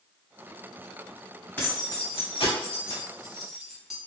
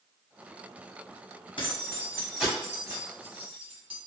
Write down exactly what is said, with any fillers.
(no speech)